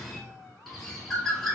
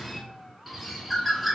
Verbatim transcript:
(no speech)